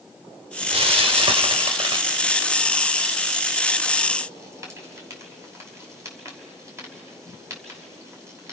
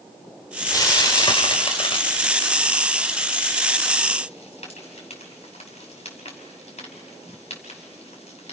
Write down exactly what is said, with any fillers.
(no speech)